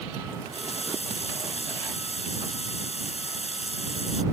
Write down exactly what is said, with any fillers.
(no speech)